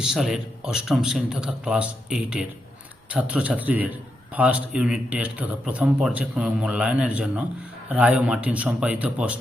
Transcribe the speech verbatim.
সালের অষ্টম শ্রেণী তথা ক্লাস এইটের ছাত্রছাত্রীদের ফার্স্ট ইউনিট টেস্ট তথা প্রথম পর্যায়ক্রমিক মূল্যায়নের জন্য রায় ও মার্টিন সম্পাদিত প্রশ্ন